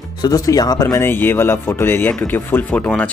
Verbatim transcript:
सो so, दोस्तों यहाँ पर मैंने ये वाला फोटो ले लिया क्योंकि फुल फोटो होना